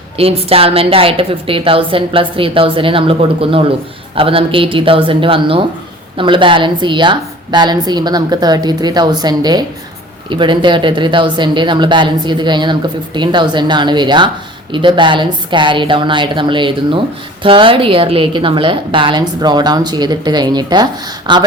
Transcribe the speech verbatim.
ഈ ഇൻസ്റ്റാൾമെന്റ് ആയിട്ട് fifty thousand plus three thousand നമ്മൾ കൊടുക്കുന്നുള്ളൂ. അപ്പോൾ നമുക്ക് എയ്റ്റി തൗസൻഡ് വന്നു. നമ്മൾ ബാലൻസ് ചെയ്യുക. ബാലൻസ് ചെയ്യുമ്പോൾ നമുക്ക് തേർട്ടി ത്രീ തൗസൻഡ് ഇവിടെയും തേർട്ടി ത്രീ തൗസൻഡ് നമ്മൾ ബാലൻസ് ചെയ്ത് കഴിഞ്ഞാൽ നമുക്ക് ഫിഫ്റ്റീൻ തൗസൻഡ് ആണ് വരിക. ഇത് ബാലൻസ് ക്യാരി ഡൗൺ ആയിട്ട് നമ്മൾ എഴുതുന്നു. തേർഡ് ഇയറിലേക്ക് നമ്മൾ ബാലൻസ് ഡ്രോ ഡൗൺ ചെയ്തിട്ട് കഴിഞ്ഞിട്ട്